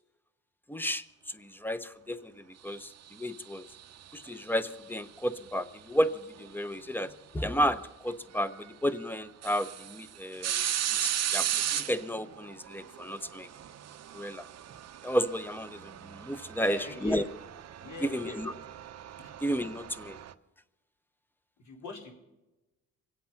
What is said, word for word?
Push to his rightful definitely because the way it was, push to his rightful, then cut back. If you watch the video very well, you see that Yama had cut back, but the ball did not enter the way um this Yam this guy did not open his leg for nutmeg Kurela. That was what Yama wanted to do. Move to that extreme. Yes, Give yes, him a yes. nut, give him a nutmeg. If you watch the